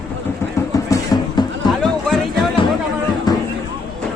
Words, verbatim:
હાલો ઉભા રહી જાવ ને ફોટા પાડો.